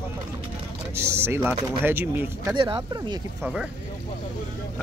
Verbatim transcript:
Sei lá, tem um Redmi aqui. Cadeirado pra mim aqui, por favor.